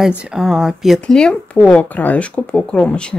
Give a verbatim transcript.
петли по краешку, по кромочной